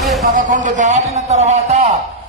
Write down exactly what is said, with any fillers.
పదకొండు దాటిన తర్వాత